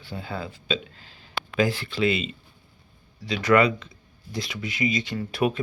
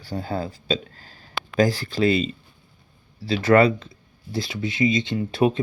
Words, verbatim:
because I have. But basically, the drug distribution, you can talk